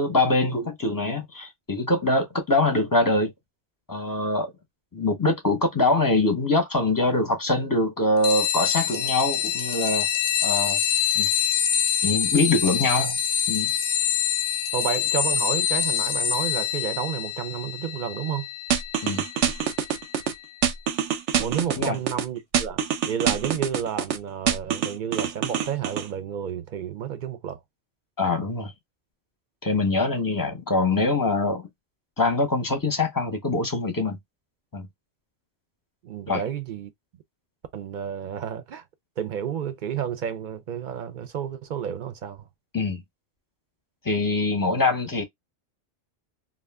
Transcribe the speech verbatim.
ba bên của các trường này á, thì cái cúp đấu cúp đấu này được ra đời. Uh, mục đích của cúp đấu này cũng góp phần cho được học sinh được uh, cọ sát lẫn nhau, cũng như là uh, biết được lẫn nhau. Ừ. Rồi bạn cho Văn hỏi cái hồi nãy bạn nói là cái giải đấu này một trăm năm tổ chức một lần đúng không? Ừ. Ủa, nếu một trăm năm là vậy là giống như là gần như là sẽ một thế hệ một đời người thì mới tổ chức một lần. À đúng rồi. Thì mình nhớ là như vậy. Còn nếu mà Văn có con số chính xác hơn thì có bổ sung lại cho mình. Ừ. Để cái gì mình uh, tìm hiểu kỹ hơn xem cái, cái số cái số liệu nó làm sao. Ừ. Thì mỗi năm thì